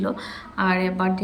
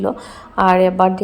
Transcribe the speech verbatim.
আর birthday